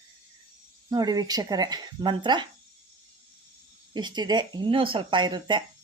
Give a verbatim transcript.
ನೋಡಿ ವೀಕ್ಷಕರೇ, ಮಂತ್ರ ಇಷ್ಟಿದೆ, ಇನ್ನೂ ಸ್ವಲ್ಪ ಇರುತ್ತೆ.